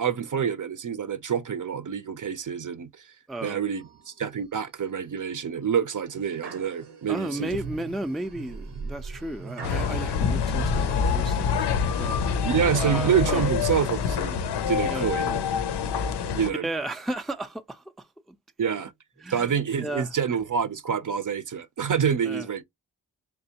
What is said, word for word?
I've been following it a bit. It seems like they're dropping a lot of the legal cases and oh. they're really stepping back the regulation. It looks like to me. I don't know. Maybe oh, maybe may, no, maybe that's true. I, I, I haven't looked into it. Yeah. So uh, no, Trump himself obviously didn't coin. You know. Yeah. Yeah. So I think his, yeah. his general vibe is quite blasé to it. I don't think yeah. he's very